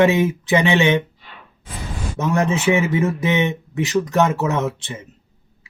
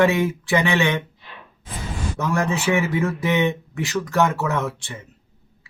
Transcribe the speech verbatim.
সরকারি চ্যানেলে বাংলাদেশের বিরুদ্ধে বিষোদ্গার করা হচ্ছে।